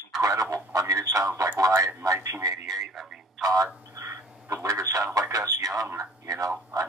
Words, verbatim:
incredible. I mean, it sounds like Riot in nineteen eighty-eight. I mean, Todd, the lyric sounds like us young, you know. I